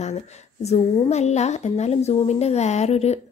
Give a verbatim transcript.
zoom അല്ല, എന്നാലും സൂമിൻ്റെ വേറൊരു